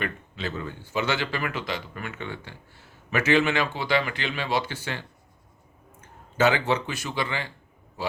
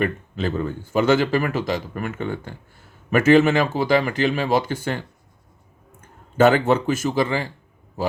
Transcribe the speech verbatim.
Paid labour wages. Further जब payment होता है तो पेमेंट कर देते हैं। मटेरियल मैंने आपको बताया, मटेरियल में बहुत किस्से हैं। डायरेक्ट वर्क को इशू कर रहे हैं,